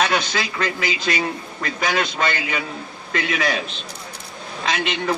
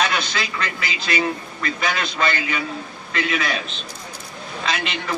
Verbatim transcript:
had a secret meeting with Venezuelan billionaires. And in the